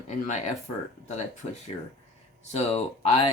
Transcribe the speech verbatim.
in my effort that I put here. So I